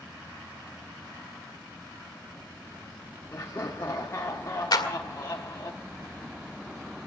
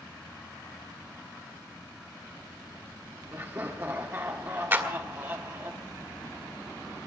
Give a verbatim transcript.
(no speech)